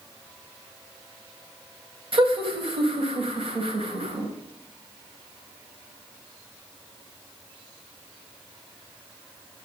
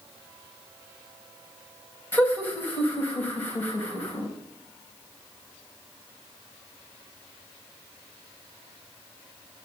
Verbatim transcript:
(no speech)